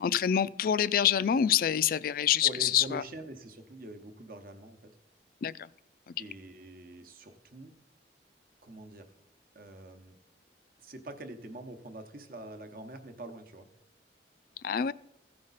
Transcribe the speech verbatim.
Entraînement pour les bergers allemands ou ça il s'avérait juste Pour que les ce pour les soit chiens, mais c'est surtout il y avait beaucoup de bergers allemands, en fait D'accord, OK. et surtout, comment dire? Hem, c'est pas qu'elle était membre fondatrice la la grand-mère, mais pas loin, tu vois? Ah ouais?